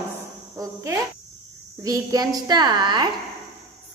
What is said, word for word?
Okay, we can start.